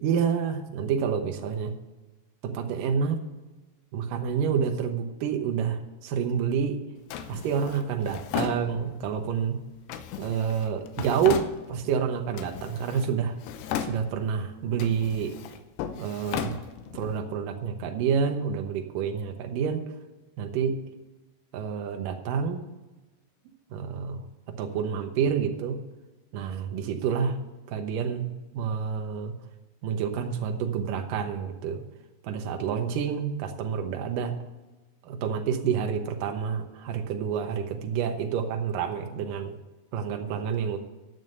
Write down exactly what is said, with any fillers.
Iya, nanti kalau misalnya tempatnya enak, makanannya udah terbukti, udah sering beli, pasti orang akan datang. Kalaupun eh, jauh, pasti orang akan datang karena sudah sudah pernah beli eh, produk-produknya Kak Dian, udah beli kuenya Kak Dian. Nanti eh, datang eh, ataupun mampir gitu. Nah, disitulah Kak Dian memunculkan suatu gebrakan gitu. Pada saat launching, customer udah ada, otomatis di hari pertama, hari kedua, hari ketiga itu akan ramai dengan pelanggan-pelanggan yang